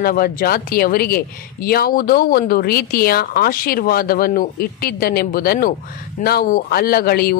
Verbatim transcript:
ಮಾನವ ಜಾತಿಯವರಿಗೆ ಯಾವುದೋ ಒಂದು ರೀತಿಯ ಆಶೀರ್ವಾದವನ್ನು ಇಟ್ಟಿದ್ದನೆಂಬುದನ್ನು ನಾವು ಅಲ್ಲಗಳೆಯುವುದು